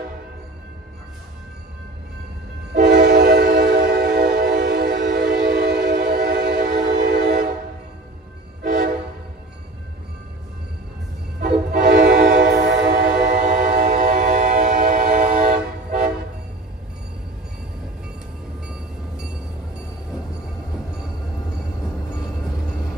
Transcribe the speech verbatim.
(no speech)